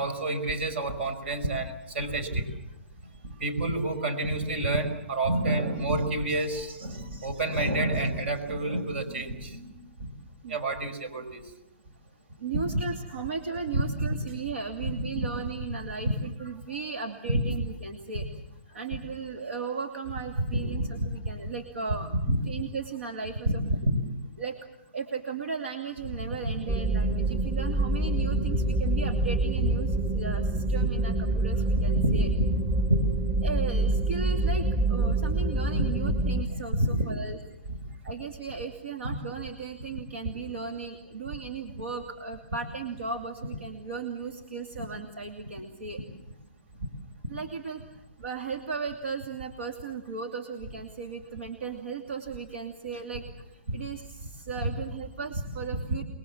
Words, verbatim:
also increases our confidence and self esteem. People who continuously learn are often more curious, open minded, and adaptable to the change. Yeah, what do you say about this? New skills, how much ever new skills we have, will be learning in a life, it will be updating, we can say, and it will uh, overcome our feelings also, we can like uh, changes in our life also. Like if a computer language will never end a language, if we learn how many new things, we can be updating a new s- uh, system in our computers, we can say. Uh, skill is like uh, something learning new things also for us. I guess we if we are not learning anything, we can be learning doing any work, a part-time job also, we can learn new skills on one side, we can say. Like it will uh, help with us in a personal growth also, we can say, with mental health also, we can say. Like it is uh, it will help us for the future.